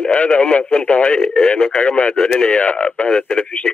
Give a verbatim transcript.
هذا أما صنتهاي إنه كمان علينا يا بعد التلفزيون.